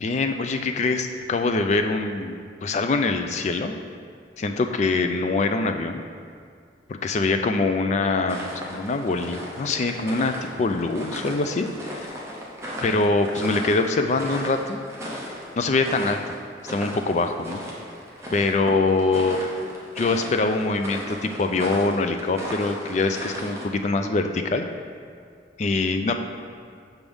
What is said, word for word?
Bien, oye, ¿qué crees? Acabo de ver un, pues algo en el cielo. Siento que no era un avión, porque se veía como una, pues como una bolita, no sé, como una tipo luz o algo así. Pero pues me le quedé observando un rato. No se veía tan alto, estaba un poco bajo, ¿no? Pero yo esperaba un movimiento tipo avión o helicóptero, que ya ves que es como un poquito más vertical. Y no.